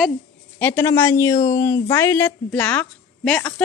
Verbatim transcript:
Ito naman yung violet black. May, actually,